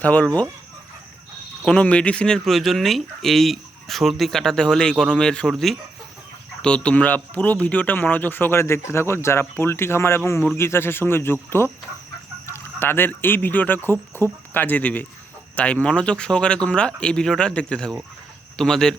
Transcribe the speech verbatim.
কথা বলবো, কোনো মেডিসিনের প্রয়োজন নেই এই সর্দি কাটাতে হলে, এই গরমের সর্দি। তো তোমরা পুরো ভিডিওটা মনোযোগ সহকারে দেখতে থাকো। যারা পোলট্রি খামার এবং মুরগি চাষের সঙ্গে যুক্ত তাদের এই ভিডিওটা খুব খুব কাজে দেবে, তাই মনোযোগ সহকারে তোমরা এই ভিডিওটা দেখতে থাকো। তোমাদের